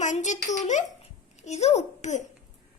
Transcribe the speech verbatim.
மஞ்சத்தூள், இது உப்பு.